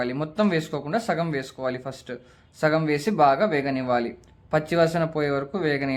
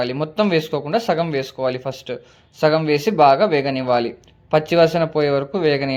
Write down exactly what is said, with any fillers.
మొత్తం వేసుకోకుండా సగం వేసుకోవాలి. ఫస్ట్ సగం వేసి బాగా వేగనివ్వాలి. పచ్చివాసన పోయే వరకు వేగని